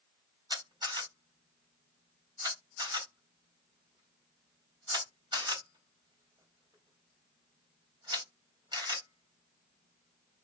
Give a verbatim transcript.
(no speech)